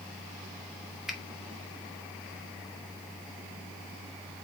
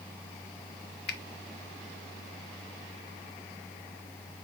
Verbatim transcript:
(no speech)